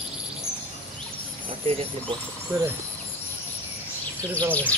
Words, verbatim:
Direct le boss. Kere. Kere bala.